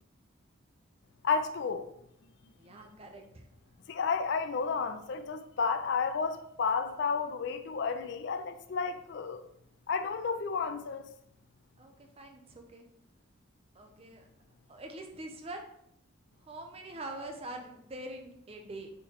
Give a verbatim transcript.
H two O. Yeah, correct. See, I, I know the answer, just that I was passed out way too early, and it's like uh, I don't know few answers. Okay, fine. It's okay. Okay. At least this one. How many hours are there in a day?